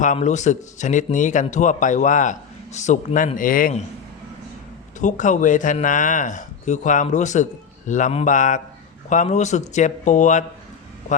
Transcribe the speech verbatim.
ความรู้สึกชนิดนี้กันทั่วไปว่าสุขนั่นเองทุกขเวทนาคือความรู้สึกลำบากความรู้สึกเจ็บปวด